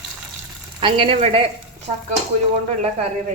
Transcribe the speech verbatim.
അങ്ങനെ ഇവിടെ ചക്കക്കുരു കൊണ്ടുള്ള കറി